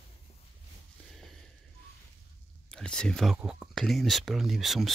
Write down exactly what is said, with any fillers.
Het zijn vaak ook kleine spullen die we soms